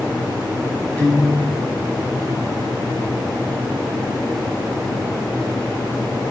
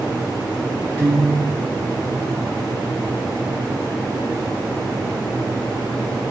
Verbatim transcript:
(no speech)